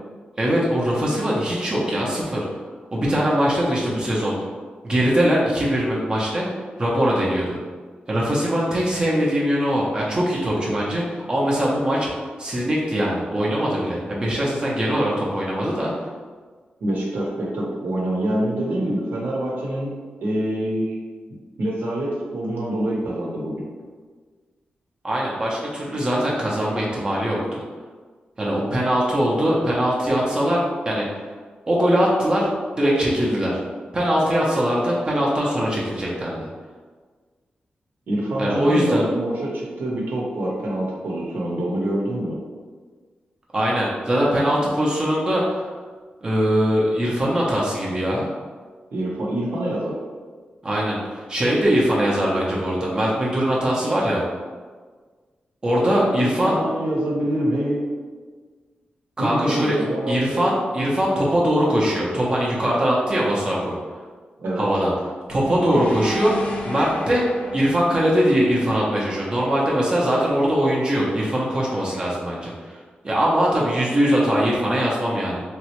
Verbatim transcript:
Evet, o Rafa Silva'nın hiç yok ya, sıfır. O bir tane maçta da işte bu sezon. Gerideler iki bir maçta Rapora deniyordu. Ya Rafa Silva'nın tek sevmediğim yönü o. Yani çok iyi topçu bence. Ama mesela bu maç silikti yani. Oynamadı bile. Yani Beşiktaş zaten genel olarak top oynamadı da. Beşiktaş pek top oynamadı. Yani dediğim gibi Fenerbahçe'nin ee, rezalet futbolundan dolayı kazandı bugün. Aynen. Başka türlü zaten kazanma ihtimali yoktu. Yani o penaltı oldu. Penaltıyı atsalar yani o golü attılar, direkt çekildiler. Penaltıyı atsalardı penaltıdan sonra çekileceklerdi. İrfan yani o yüzden boşa çıktığı bir top var penaltı pozisyonunda, onu gördün mü? Aynen. Zaten penaltı pozisyonunda e, İrfan'ın hatası gibi ya. İrfan, İrfan'a yazar. Aynen. Şey de İrfan'a yazar bence bu arada. Mert Müldür'ün hatası var ya. Orada İrfan yazabilir mi? Kanka şöyle İrfan İrfan topa doğru koşuyor. Top hani yukarıdan attı ya Masuaku. Evet. Havadan. Topa doğru koşuyor. Mert de İrfan kalede diye İrfan atmaya çalışıyor. Normalde mesela zaten orada oyuncu yok. İrfan'ın koşmaması lazım bence. Ya ama tabii yüzde yüz hatayı İrfan'a yazmam yani.